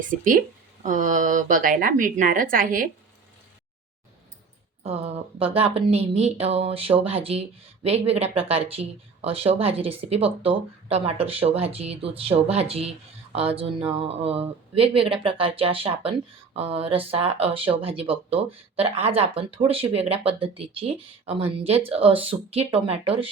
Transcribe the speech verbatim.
Recipe बघायला मिळणारच आहे। बघा, आपण नेहमी शेवभाजी वेगवेगळ्या प्रकारची शेवभाजी रेसिपी बघतो। टमाटर शेवभाजी, दूध शेवभाजी, अजून वेगवेगळ्या प्रकारच्या अशा आपण रस्सा शेवभाजी बघतो। तर आज आपण थोडीशी वेगळ्या पद्धतीची म्हणजेच सुकी टोमॅटो